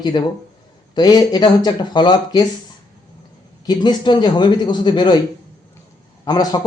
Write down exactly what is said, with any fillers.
কি দেব। তো এই এটা হচ্ছে একটা follow up case. Kidney stone যে হোমিওপ্যাথিক ওষুধে বেরোয় আমরা সকল